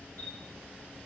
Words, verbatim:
(no speech)